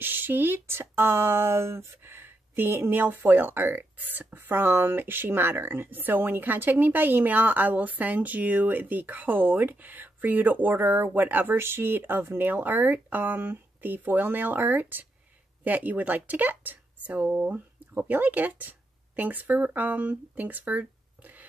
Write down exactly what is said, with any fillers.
sheet of the nail foil arts from She Modern. So when you contact me by email, I will send you the code for you to order whatever sheet of nail art, um, the foil nail art that you would like to get. So hope you like it. Thanks for um, thanks for